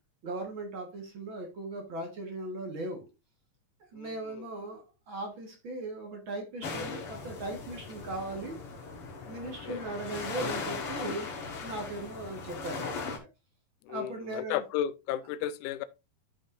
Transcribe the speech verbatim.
Government ఆఫీసుల్లో ఎక్కువగా ప్రాచుర్యంలో లేవు. మేమేమో ఆఫీస్‌కి ఒక టైపిస్ట్ కొత్త టైపిస్ట్‌ని కావాలి. మినిస్ట్రీని అడగండి అని చెప్పి నాకేమో చెప్పారనమాట. అప్పుడు హ్మ్. నేను అంటే అప్పుడు కంప్యూటర్స్ లేక